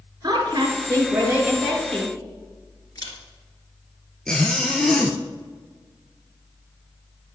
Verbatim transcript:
How cats think where they get their pee.